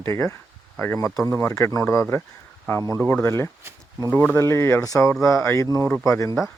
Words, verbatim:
ಗಂಟೆಗೆ. ಹಾಗೆ ಮತ್ತೊಂದು ಮಾರ್ಕೆಟ್ ನೋಡೋದಾದರೆ ಮುಂಡಗೋಡದಲ್ಲಿ ಮುಂಡಗೋಡದಲ್ಲಿ ಎರಡು ಸಾವಿರದ ಐದುನೂರು ರೂಪಾಯಿಂದ